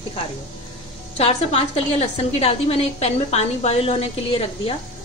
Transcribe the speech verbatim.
दिखा रही हूँ। चार से पांच कलियां लहसुन की डाल दी मैंने। एक पैन में पानी बॉयल होने के लिए रख दिया।